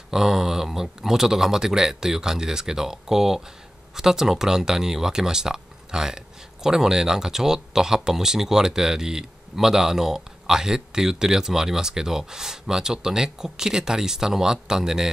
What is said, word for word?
うん、もう、もうちょっと頑張ってくれという感じですけど、こう、二つのプランターに分けました。はい。これもね、なんかちょっと葉っぱ虫に食われたり、まだあの、アヘって言ってるやつもありますけど、まあちょっと根っこ切れたりしたのもあったんでね、